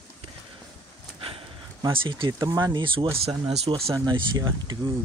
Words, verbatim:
Masih ditemani suasana-suasana syahdu.